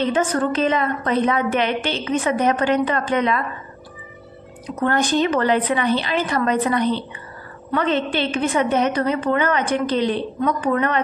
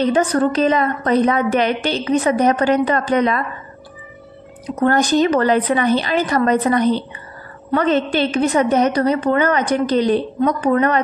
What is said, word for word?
एकदा सुरू केला पहिला अध्याय ते एकवीस अध्यायापर्यंत आपल्याला कुणाशीही बोलायचं नाही आणि थांबायचं नाही. मग एक ते एकवीस अध्याय तुम्ही पूर्ण वाचन केले. मग पूर्ण